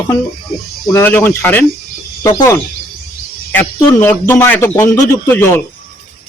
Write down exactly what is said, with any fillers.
তখন ওনারা যখন ছাড়েন তখন এত নর্দমা, এত গন্ধযুক্ত জল,